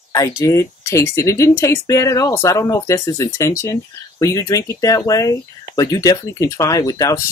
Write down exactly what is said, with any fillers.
I did taste it. It didn't taste bad at all. So I don't know if that's his intention for you to drink it that way. But you definitely can try it without